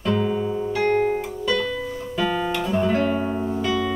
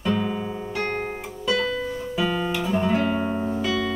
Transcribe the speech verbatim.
(no speech)